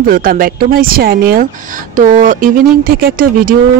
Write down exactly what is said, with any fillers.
Welcome back to my channel. তো evening থেকে একটা ভিডিও